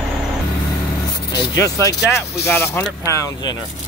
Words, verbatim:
And just like that, we got one hundred pounds in her.